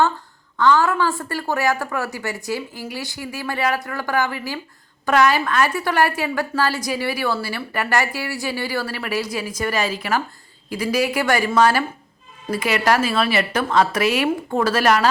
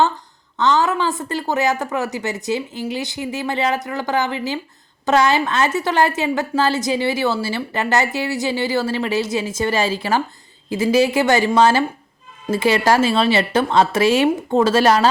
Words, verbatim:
ആറ് മാസത്തിൽ കുറയാത്ത പ്രവൃത്തി പരിചയം, ഇംഗ്ലീഷ്, ഹിന്ദി, മലയാളത്തിലുള്ള പ്രാവീണ്യം. പ്രായം ആയിരത്തി തൊള്ളായിരത്തി എൺപത്തിനാല് ജനുവരി ഒന്നിനും രണ്ടായിരത്തി ഏഴ് ജനുവരി ഒന്നിനും ഇടയിൽ ജനിച്ചവരായിരിക്കണം. ഇതിൻ്റെയൊക്കെ വരുമാനം കേട്ടാൽ നിങ്ങൾ ഞെട്ടും, അത്രയും കൂടുതലാണ്.